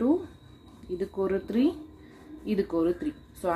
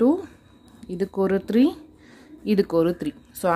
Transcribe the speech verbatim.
Two, இதுக்கு ஒரு three, இதுக்கு ஒரு த்ரீ. ஸோ